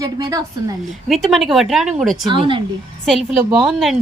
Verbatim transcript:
మీద వస్తుందండి. విత్ మనకి వడ్రాణం కూడా వచ్చింది. అవునండి, సెల్ఫ్ లో బాగుందండి.